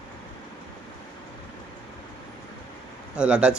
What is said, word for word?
அதில் அட்டாச்